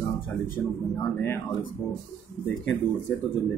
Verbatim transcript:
celebration बनाने और इसको देखें दूर से तो जो